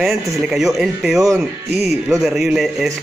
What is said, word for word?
Se le cayó el peón y lo terrible es